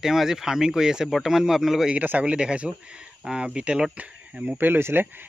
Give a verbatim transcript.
তেওঁ আজি ফাৰ্মিং কৰি আছে বৰ্তমান মই আপোনালোকক এইকেইটা ছাগলী দেখাইছোঁ বিটেলত মোপে লৈছিলে